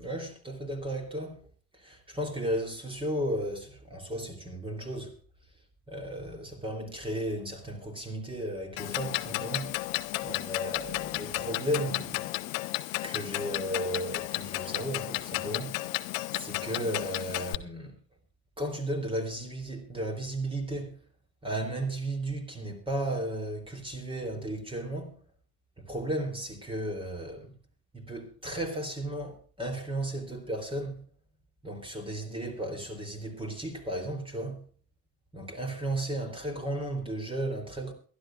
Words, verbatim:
Ouais, je suis tout à fait d'accord avec toi. Je pense que les réseaux sociaux, euh, en soi, c'est une bonne chose. Euh, ça permet de créer une certaine proximité euh, avec les gens, tout simplement. Euh, le problème que j'ai euh, que j'ai observé, en fait, tout simplement, c'est que euh, quand tu donnes de la visibilité, de la visibilité à un individu qui n'est pas euh, cultivé intellectuellement, le problème, c'est que euh, il peut très facilement influencer d'autres personnes, donc sur des idées, sur des idées politiques, par exemple, tu vois. Donc influencer un très grand nombre de jeunes, un très